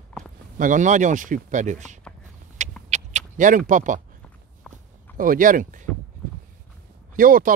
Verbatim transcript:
Meg a nagyon süppedős. Gyerünk, papa! Ó, gyerünk! Jó